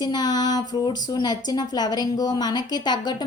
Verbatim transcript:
నచ్చిన ఫ్రూట్స్, నచ్చిన ఫ్లవరింగు మనకి తగ్గట్టు